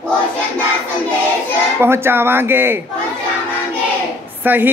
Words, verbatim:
पोषण दा संदेश पहुंचावांगे सही